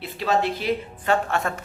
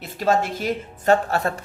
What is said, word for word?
इसके बाद देखिए सत असत